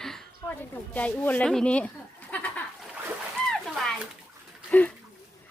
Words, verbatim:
พ่อจะถูกใจอ้วนแล้วทีนี้สบาย